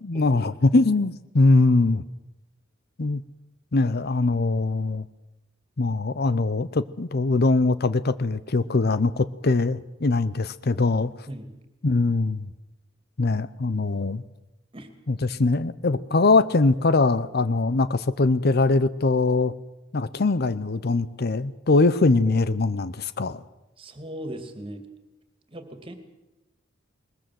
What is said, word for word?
まあ、うん、うんね、あの、まあ、あの、ちょっとうどんを食べたという記憶が残っていないんですけど、うん、ね、あの、ですね、やっぱ香川県から、あの、なんか外に出られると、なんか県外のうどんってどういうふうに見えるもんなんですか？そうですね。やっぱけん、